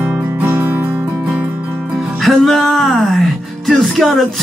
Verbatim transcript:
And I just gotta